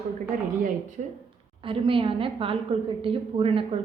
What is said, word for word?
கொழுக்கட்டை ready ஆயிடுச்சு. அருமையான பால் கொழுக்கட்டையும் பூரண கொழுக்கட்டை